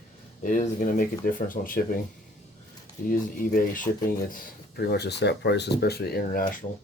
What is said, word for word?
It is going to make a difference on shipping. If you use eBay shipping, it's pretty much a set price, especially international.